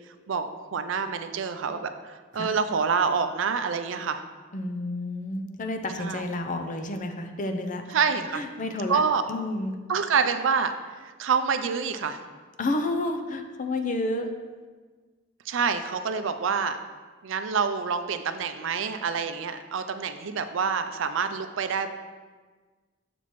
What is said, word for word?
บอกหัวหน้า manager ค่ะว่าแบบ "เอค่อ ะ เราขอลาออกนะ" อะไรเงี้ยค่ะ อืม ก็เลยตัดใชสินใจ่ ลาออกเลยใช่ไหมคะ? เดือนหนึ่งแล้ว ใช่ค่ะ ไม่ทนแลก้็ ว อืม ก็กลายเป็นว่า เขามายื้ออีกค่ะ อ๋อ เขามายื้อ ใช่ เขาก็เลยบอกว่า "งั้นเราลองเปลี่ยนตำแหน่งไหม?" อะไรอย่างเงี้ย เอาตำแหน่งที่แบบว่าสามารถลุกไปได้